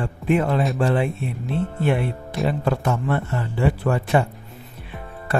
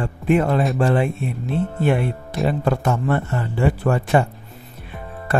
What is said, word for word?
dihadapi oleh balai ini, yaitu yang pertama ada cuaca.